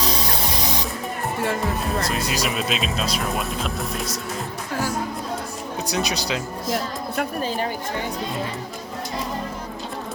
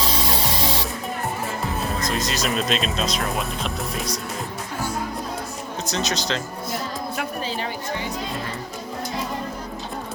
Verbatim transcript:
So he's using the big industrial one to cut the face of it. It's interesting. Yeah, it's something they never experienced before. Mm-hmm.